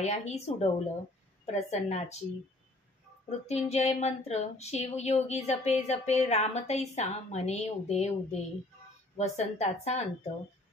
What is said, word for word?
मायाही सुडवलं प्रसन्नाची। मृत्युंजय मंत्र शिवयोगी जपे जपे राम तैसा म्हणे उदे उदे। वसंताचा अंत